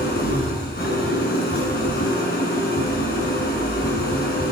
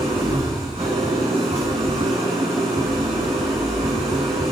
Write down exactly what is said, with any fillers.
(no speech)